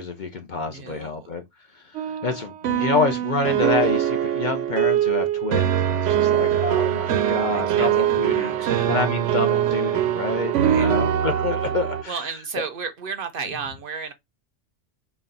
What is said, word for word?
if you can possibly yeah. help it. That's you always run into that. You see young parents who have twins. And it's just like, oh my god, double duty, and I mean double duty, right? You know? Well, and so we're we're not that young. We're in